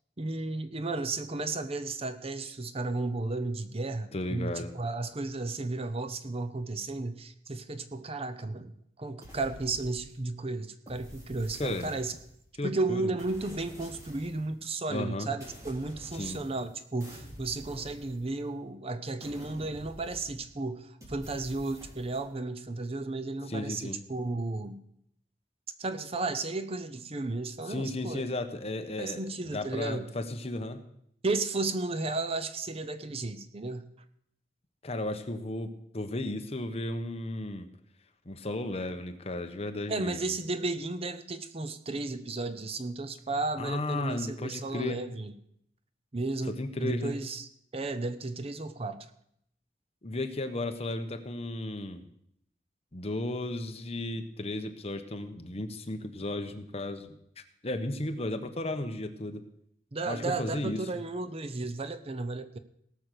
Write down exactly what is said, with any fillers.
E, e, mano, você começa a ver as estratégias que os caras vão bolando de guerra, Tô e, tipo, ligado. as coisas, as reviravoltas que vão acontecendo, você fica tipo, caraca, mano, como que o cara pensou nesse tipo de coisa? Tipo, o cara que criou isso. Cara, Cara, isso. que Porque o mundo loucura. é muito bem construído, muito sólido, Aham, sabe? Tipo, é muito sim. funcional. Tipo, você consegue ver o, aqui, aquele mundo, ele não parece ser, tipo, fantasioso. Tipo, ele é obviamente fantasioso, mas ele não Sim, sim, parece ser, sim. tipo. Sabe o que você fala? Ah, isso aí é coisa de filme. Aí você fala, não, Sim, mas, sim, pô, sim, exato. faz É, é, sentido, dá tá pra. ligado? Faz sentido, hã? E se fosse o mundo real, eu acho que seria daquele jeito, entendeu? Cara, eu acho que eu vou, vou ver isso, eu vou ver um, um solo leveling, cara, de verdade É, mas esse mesmo. The Begin deve ter tipo uns três episódios assim, então se pá, vale a pena Ah, você ver pode Solo crer. Leveling Só mesmo. tem E três, né? depois, é, deve ter três ou quatro. Vi aqui agora, a Solo Leveling tá com doze, treze episódios, então vinte e cinco episódios no caso. É, vinte e cinco episódios, dá pra atorar num dia todo. Dá, Acho que eu vou dá, dá fazer pra aturar em isso. um ou dois dias, vale a pena, vale a pena.